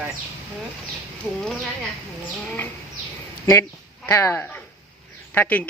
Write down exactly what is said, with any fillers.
ถุงนั้นไงถุงเน็ตถ้าถ้าเ